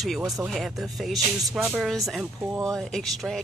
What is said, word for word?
We also have the face use scrubbers and pore extract